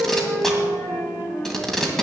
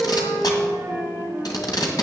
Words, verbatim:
(no speech)